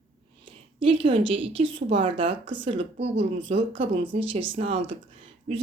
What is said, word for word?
İlk önce iki su bardağı kısırlık bulgurumuzu kabımızın içerisine aldık.